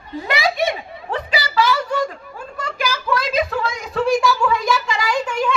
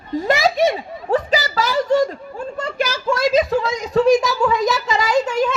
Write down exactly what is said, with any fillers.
लेकिन उसके बावजूद उनको क्या कोई भी सुविधा मुहैया कराई गई है?